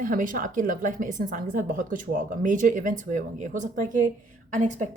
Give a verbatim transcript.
हमेशा आपकी love life में इस इंसान के साथ बहुत कुछ हुआ होगा, मेजर इवेंट्स हुए होंगे, हो सकता है कि अनएक्सपेक्टेड